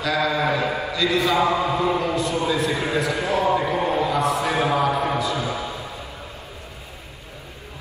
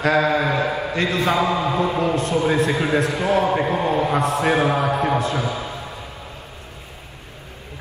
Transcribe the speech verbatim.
Eh, ellos hablan un poco sobre Securitas Code, cómo hacer la activación.